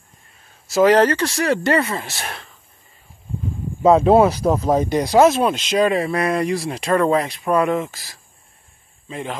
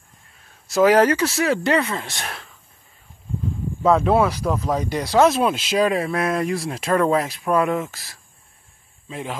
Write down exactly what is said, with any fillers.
So yeah, you can see a difference by doing stuff like this. So I just want to share that, man, using the Turtle Wax products. Made a